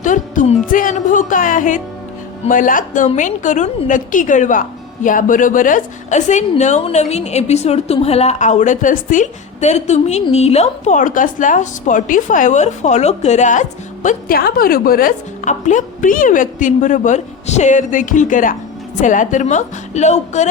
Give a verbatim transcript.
तर तुमचे अनुभव काय आहेत मला कमेंट करून नक्की कळवा। याबरोबरच असे नवनवीन एपिसोड तुम्हाला आवडत असतील तर तुम्ही नीलम पॉडकास्टला स्पॉटिफायवर फॉलो कराच, पण त्याबरोबरच आपल्या प्रिय व्यक्तींबरोबर शेअर देखील करा। चला तर मग लवकर